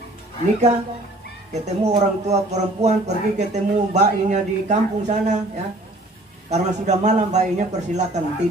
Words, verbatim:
nikah, ketemu orang tua perempuan, pergi ketemu bayinya di kampung sana, ya. Karena sudah malam bayinya persilakan.